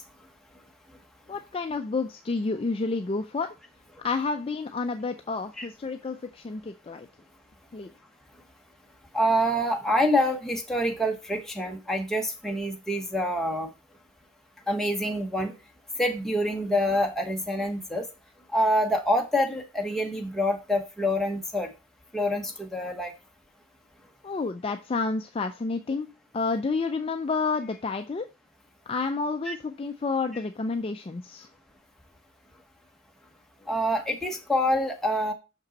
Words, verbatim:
What kind of books do you usually go for? I have been on a bit of historical fiction kick lately. lately. Uh, I love historical fiction. I just finished this uh, amazing one set during the Renaissance. Uh, the author really brought the Florence, uh, Florence to the life. Oh, that sounds fascinating. Uh, do you remember the title? I'm always looking for the recommendations. Uh, it is called uh,